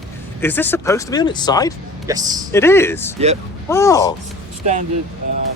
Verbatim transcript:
Is this supposed to be on its side? Yes. It is? Yep. Oh. Standard uh,